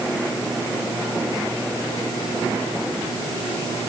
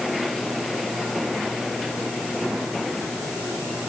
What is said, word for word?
(no speech)